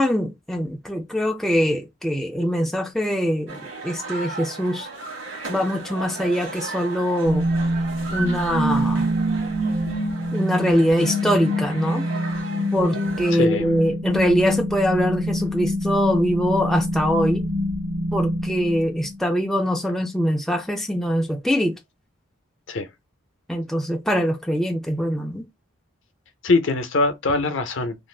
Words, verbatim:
en- en- cre- creo que, que el mensaje este de Jesús va mucho más allá que solo una, una realidad histórica, ¿no? Porque Sí, en realidad se puede hablar de Jesucristo vivo hasta hoy, porque está vivo no solo en su mensaje, sino en su espíritu. sí. Entonces, para los creyentes, bueno, ¿no? Sí, tienes toda, toda la razón.